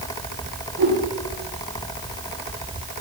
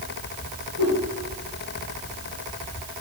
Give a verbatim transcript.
(no speech)